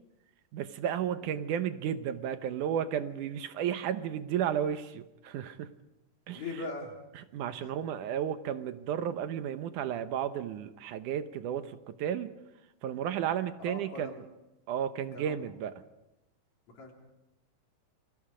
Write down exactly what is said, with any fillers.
بس بقى هو كان جامد جدا بقى، كان اللي هو كان بيشوف اي حد بيديله على وشه. ليه بقى؟ ما عشان هما هو كان متدرب قبل ما يموت على بعض الحاجات كدهوت في القتال، فلما راح العالم التاني اه كان. فلما اه كان كان هو جامد بقى. ما كانش